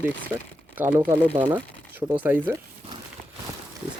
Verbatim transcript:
Extra কালো কালো দানা ছোট সাইজের।